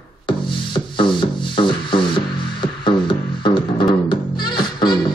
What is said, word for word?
(no speech)